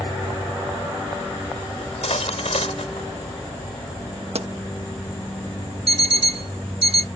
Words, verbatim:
(no speech)